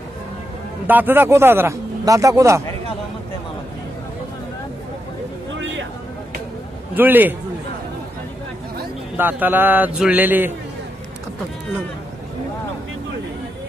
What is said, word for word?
दात दाखव दादा दात दाखव दा जुळली दाताला जुळलेली